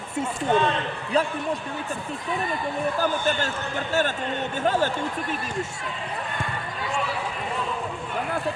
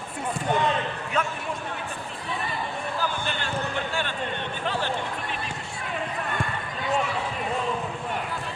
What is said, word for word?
в цю сторону. Як ти можеш дивитися в цю сторону, коли там у тебе партнера того обіграли, а ти от сюди дивишся?